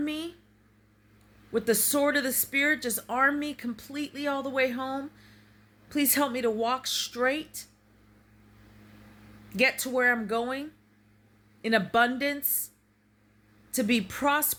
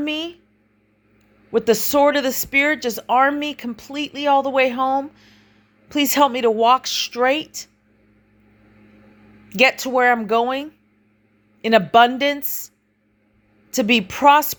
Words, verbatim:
me with the sword of the Spirit. Just arm me completely all the way home. Please help me to walk straight. Get to where I'm going in abundance. To be prosperous.